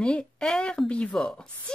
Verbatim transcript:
herbivore. Si